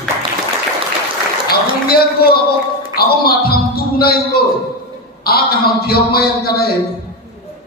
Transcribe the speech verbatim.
Abang dia ko abo abo matham tu nai ko. A kaham thiok mai ang kanai.